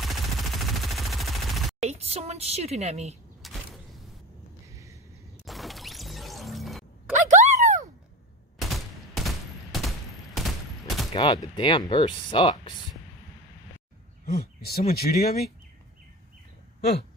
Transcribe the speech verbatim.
Hey, someone's shooting at me. I got him! Oh God, the damn verse sucks. Oh, is someone shooting at me? Huh.